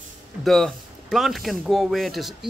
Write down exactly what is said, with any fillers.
the plant can go away at its